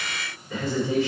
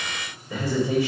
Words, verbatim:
The hesitation